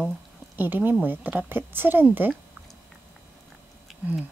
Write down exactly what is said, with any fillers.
이름이 뭐였더라? 패츠랜드? 음.